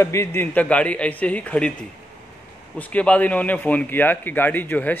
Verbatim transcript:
बीस दिन तक गाड़ी ऐसे ही खड़ी थी। उसके बाद इन्होंने फ़ोन किया कि गाड़ी जो है